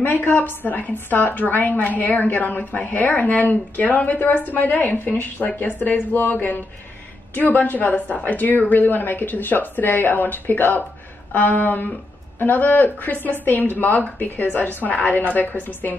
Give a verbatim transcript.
makeup so that I can start drying my hair and get on with my hair, and then get on with the rest of my day and finish like yesterday's vlog and do a bunch of other stuff. I do really want to make it to the shops today. I want to pick up um, another Christmas themed mug because I just want to add another Christmas themed